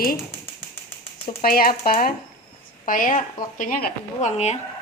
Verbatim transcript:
supaya apa? Supaya waktunya nggak terbuang ya.